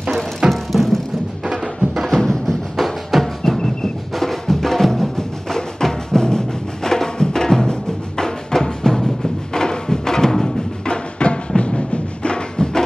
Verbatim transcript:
(no speech)